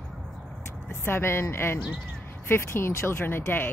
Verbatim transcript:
seven and fifteen children a day.